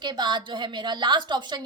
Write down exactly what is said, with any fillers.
के बाद जो है मेरा लास्ट ऑप्शन